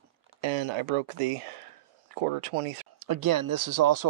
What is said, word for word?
and I broke the quarter twenty-three. Again, this is also